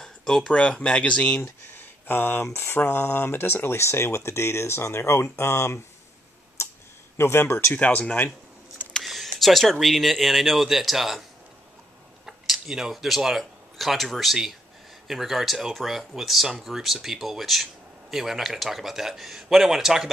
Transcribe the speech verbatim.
Oprah magazine um, from, it doesn't really say what the date is on there. Oh, um, November two thousand nine. So I started reading it, and I know that, uh, you know, there's a lot of controversy in regard to Oprah with some groups of people, which, anyway, I'm not going to talk about that. What I want to talk about